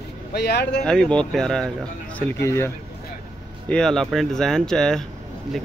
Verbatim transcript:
ਇਹ ਵੀ बहुत प्यारा है सिल्की जिहा। ये हाल अपने डिजाइन च है।